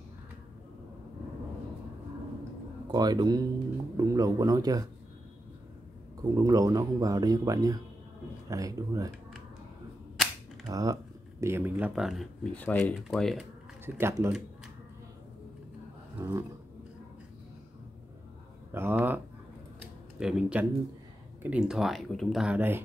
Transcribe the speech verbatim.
Coi đúng đúng lỗ của nó chưa, không đúng lỗ nó không vào đây nha các bạn nhé. Đây đúng rồi đó. Bây giờ mình lắp vào này, mình xoay quay siết chặt luôn đó. Đó để mình chắn cái điện thoại của chúng ta ở đây.